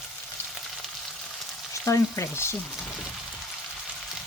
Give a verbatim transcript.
sto impressi.